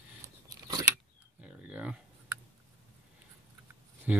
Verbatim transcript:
There we go. See